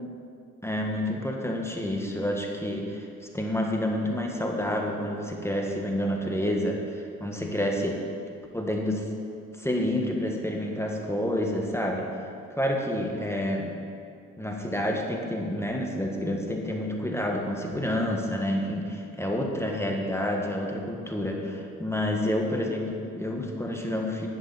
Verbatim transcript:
É muito importante isso. Eu acho que você tem uma vida muito mais saudável quando você cresce vendo a natureza, quando você cresce podendo s- ser livre para experimentar as coisas, sabe? Claro que é, na cidade tem que ter, né? Nas cidades grandes tem que ter muito cuidado com a segurança, né? Enfim, é outra realidade, é outra cultura. Mas eu, por exemplo, eu quando eu tiver um filho